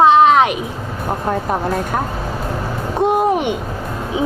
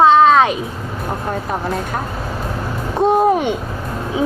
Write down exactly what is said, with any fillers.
ควายคอควายตอบอะไรคะกุ้ง